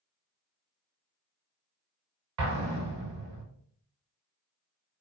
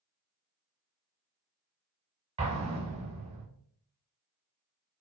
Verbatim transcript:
(no speech)